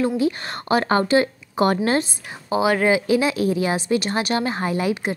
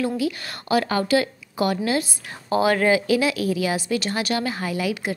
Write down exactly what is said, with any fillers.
लूँगी और outer corners और इनर एरियाज़ पे जहाँ जहाँ मैं हाईलाइट कर